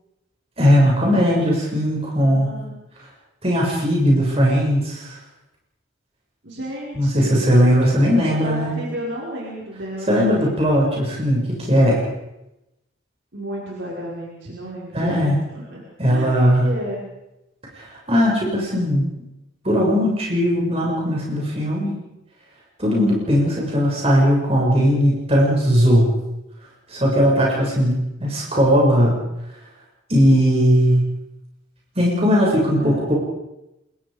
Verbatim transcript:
É uma comédia, assim, com. Tem a Phoebe do Friends. Não sei se você lembra, você nem lembra, Não, né? Phoebe eu não lembro Você dela. lembra do plot, assim, o que que é? Muito vagamente, não lembro É, direito. O que ela. é? Ah, tipo assim, por algum motivo, lá no começo do filme, todo mundo pensa que ela saiu com alguém e transou. Só que ela tá, tipo assim, na escola e. E aí, como ela fica um pouco